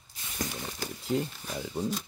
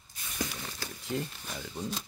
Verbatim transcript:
충전의 그릇이 얇은